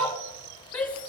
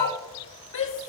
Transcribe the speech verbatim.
Bis